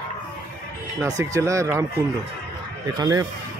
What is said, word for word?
নাসিক জেলার রামকুণ্ড, এখানে